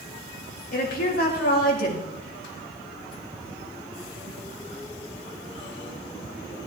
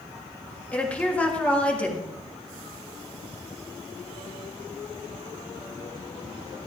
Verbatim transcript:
It appears after all I didn't.